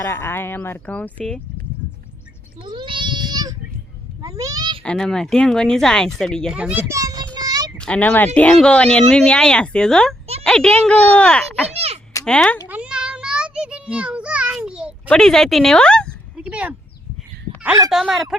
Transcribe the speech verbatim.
આ અમાર ઘઉં છે અને અમાર ઢેંગો ની જાય સડી ગયા સમજે અને અમાર ઢેંગો ની મમ્મી આયા છે જો એ ઢેંગો હે પડી જાતી ને હો હાલો તો અમારે